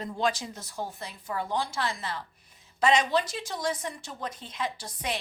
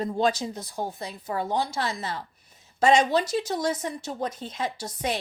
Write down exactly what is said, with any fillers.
been watching this whole thing for a long time now. But I want you to listen to what he had to say